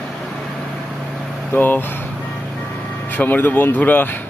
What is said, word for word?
তো সম্মানিত বন্ধুরা,